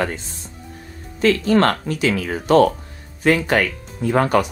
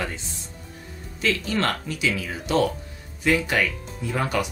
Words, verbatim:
です。で、今見てみると、前回にばんかを